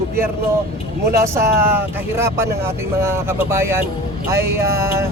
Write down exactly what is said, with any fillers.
Gobyerno mula sa kahirapan ng ating mga kababayan ay uh,